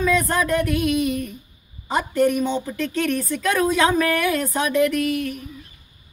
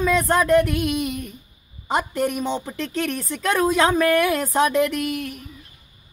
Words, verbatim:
में साडे दी आ तेरी मोप टिकी रीस करू जामे साडे दी।